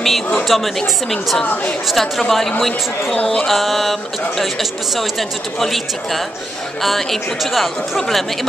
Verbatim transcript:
amigo Dominic Symington está a trabalhar muito com uh, as pessoas dentro da política uh, em Portugal. O problema é